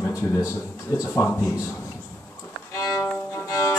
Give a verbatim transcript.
To this, it's a fun piece.